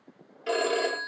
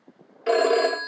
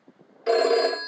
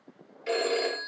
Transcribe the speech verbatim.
(no speech)